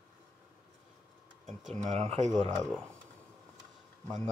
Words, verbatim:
entre naranja y dorado. Manda